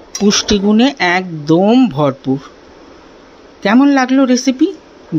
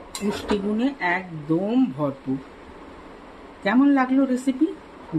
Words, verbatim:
পুষ্টিগুণে একদম ভরপুর। কেমন লাগলো রেসিপি